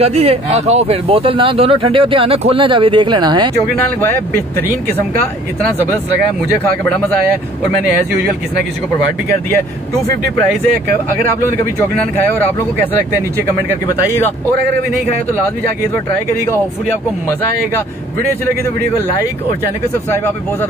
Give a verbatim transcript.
दीजिए खाओ फिर। बोतल ना दोनों ठंडे होते हैं ना, खोलना चाहिए, देख लेना है। चॉकलेट नान लगवाया बेहतरीन किस्म का, इतना जबरदस्त लगा है, मुझे खा के बड़ा मजा आया है और मैंने एज यूजुअल किसी ना किसी को प्रोवाइड भी कर दिया है। टू फिफ्टी प्राइस है। अगर आप लोगों ने कभी चॉकलेट नान खाया और आप लोगों को कैसा लगता है नीचे कमेंट करके बताइएगा, और अगर कभी नहीं खाया तो लाजमी जाके इस बार ट्राई करिएगा, होपफुली आपको मजा आएगा। वीडियो अच्छी लगी तो वीडियो को लाइक और चैनल को सब्सक्राइब आप बहुत